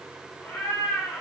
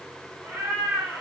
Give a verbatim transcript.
(no speech)